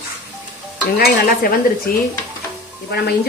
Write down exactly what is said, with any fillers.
வெங்காயம் நல்லா செவந்துருச்சு. இப்போ நம்ம இஞ்சி